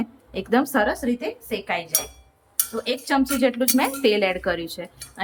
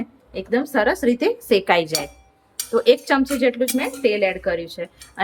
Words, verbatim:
એકદમ સરસ રીતે શેકાઈ જાય. તો એક ચમચી જેટલું જ મેં તેલ એડ કર્યું છે.